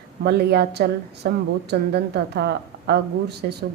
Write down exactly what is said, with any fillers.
मलयाचल, शंभु, चंदन तथा आगूर से